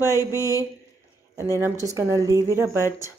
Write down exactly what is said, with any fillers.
baby. And then I'm just going to leave it a bit